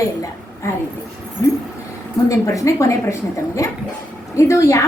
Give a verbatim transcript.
ಇಲ್ಲ ಆ ರೀತಿ. ಮುಂದಿನ ಪ್ರಶ್ನೆ, ಕೊನೆ ಪ್ರಶ್ನೆ ತಮಗೆ. ಇದು ಯಾವ